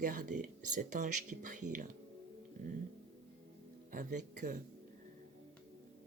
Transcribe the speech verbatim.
Regardez cet ange qui prie là, avec euh,